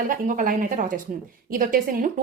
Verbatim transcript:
ఇంకొక లైన్ అయితే డ్రా చేసుకున్నాను. ఇది వచ్చేసి నేను